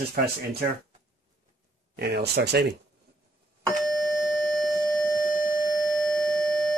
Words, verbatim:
Just press enter and it'll start saving.